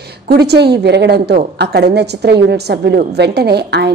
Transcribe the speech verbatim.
కుడి చేయి విరగడంతో అక్కడున్న చిత్ర యూనిట్ సభ్యులు వెంటనే ఆయన